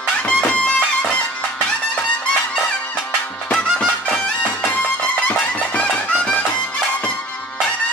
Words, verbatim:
(no speech)